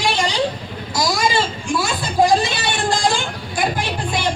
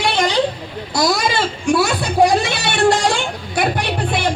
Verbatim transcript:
ஆறு மாச குழந்தையா இருந்தாலும் கற்பழிப்பு செய்ய